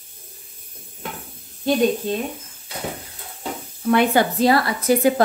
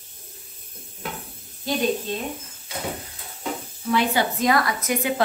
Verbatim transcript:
ये देखिए हमारी सब्जियां अच्छे से